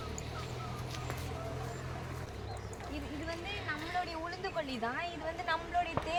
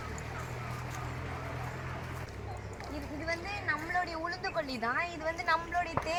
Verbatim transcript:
இது இது வந்து நம்மளுடைய உளுந்து கொல்லி தான். இது வந்து நம்மளுடைய